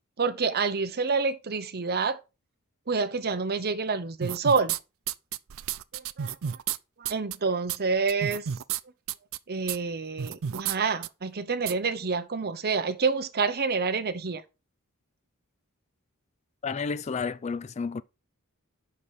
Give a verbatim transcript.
porque al irse la electricidad, pueda que ya no me llegue la luz del sol. Entonces, eh, nada, hay que tener energía como sea, hay que buscar generar energía. Paneles solares fue lo que se me ocurrió.